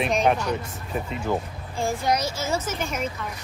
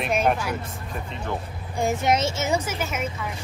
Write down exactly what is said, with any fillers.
Saint Patrick's Cathedral. It is very, it looks like the Harry Potter